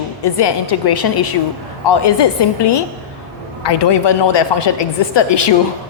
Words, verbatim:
Is it an integration issue? Or is it simply, I don't even know that function existed issue?